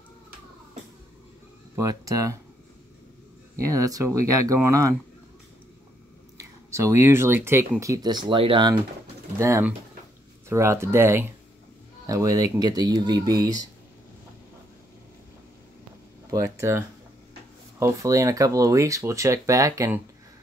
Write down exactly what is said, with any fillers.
But uh, yeah, that's what we got going on. So we usually take and keep this light on them throughout the day. That way they can get the U V Bs. But uh, hopefully in a couple of weeks we'll check back and